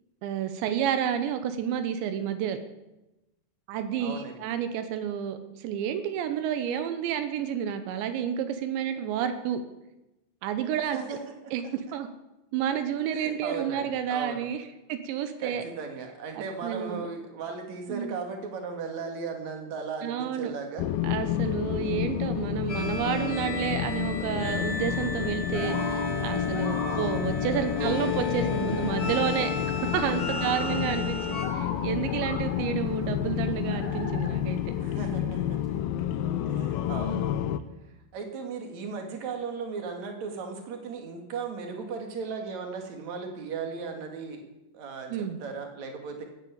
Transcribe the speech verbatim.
ఆహ్, 'సయ్యారా' అని ఒక సినిమా తీశారు ఈ మధ్య. అది అవునండి. దానికసలు, అసలు ఏంటి అందులో ఏముంది అనిపించింది నాకు. అలాగే ఇంకొక సినిమా ఏంటంటే 'వార్ టూ' అది కూడా అంతే. ఏదో మన జూనియర్ ఎన్టీఆర్ ఉన్నారు అవునండి. గదా! అవును. అని చూస్తే ఖచ్చితంగా. అంటే మనము అసలు వాళ్ళు తీశారు హ్మ్. కాబట్టి మనం వెళ్ళాలి అన్నంత అలా అవును. అనిపించేలాగా అసలు ఏంటో మనం మనవాడున్నాడులే అనే ఒక ఉద్దేశంతో వెళ్తే, అసలు అబ్బో! వచ్చేసరికి తలనొప్పొచ్చేసింది ముందు మధ్యలోనే. అంత దారుణంగా అనిపించింది. ఎందుకు ఇలాంటివి తీయడము డబ్బులు దండగా అనిపించింది నాకైతే. అవును. అయితే మీరు ఈ మధ్య కాలంలో మీరన్నట్టు సంస్కృతిని ఇంకా మెరుగుపరిచేలాగా ఏమన్నా సినిమాలు తీయాలి అన్నది ఆహ్, హ్మ్. చెప్తారా? లేకపోతే